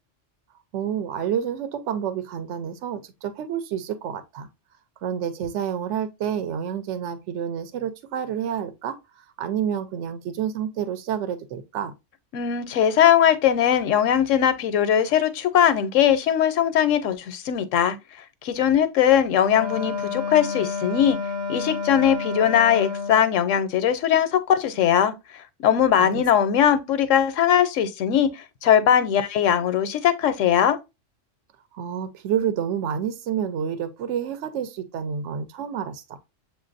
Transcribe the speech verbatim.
오, 알려준 소독 방법이 간단해서 직접 해볼 수 있을 것 같아. 그런데 재사용을 할 때 영양제나 비료는 새로 추가를 해야 할까? 아니면 그냥 기존 상태로 시작을 해도 될까? 음, 재사용할 때는 영양제나 비료를 새로 추가하는 게 식물 성장에 더 좋습니다. 기존 흙은 영양분이 부족할 수 있으니 이식 전에 비료나 액상 영양제를 소량 섞어주세요. 너무 많이 알겠어. 넣으면 뿌리가 상할 수 있으니 절반 이하의 양으로 시작하세요. 아, 비료를 너무 많이 쓰면 오히려 뿌리에 해가 될 수 있다는 건 처음 알았어.